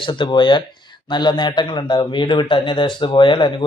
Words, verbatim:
ദേശത്ത് പോയാൽ നല്ല നേട്ടങ്ങൾ ഉണ്ടാകും. വീട് വിട്ട് അന്യദേശത്ത് പോയാൽ അനുകൂല